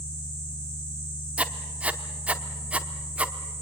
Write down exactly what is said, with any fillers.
(no speech)